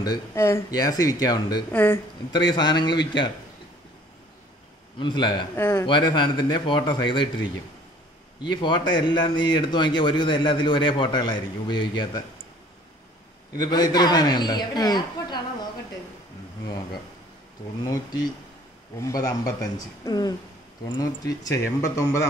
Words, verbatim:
Gas വിൽക്കാറുണ്ട്, ഇത്രയും സാധനങ്ങൾ വിൽക്കാം. മനസ്സിലായ? ഓരോ സാധനത്തിന്റെ ഫോട്ടോ സഹിതം ഇട്ടിരിക്കും. ഈ ഫോട്ടോ എല്ലാം നീ എടുത്തു നോക്കിയാൽ ഒരുവിധം എല്ലാത്തിലും ഒരേ ഫോട്ടോകളായിരിക്കും ഉപയോഗിക്കാത്ത. ഇതിപ്പോ ഇത്രയും സാധനങ്ങളുണ്ടോ? നോക്കാം. തൊണ്ണൂറ്റി ഒമ്പത് അമ്പത്തഞ്ച് തൊണ്ണൂറ്റി എൺപത്തി ഒമ്പത്